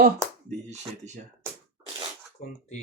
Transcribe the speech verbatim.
Oh, di siya, di siya. Kunti.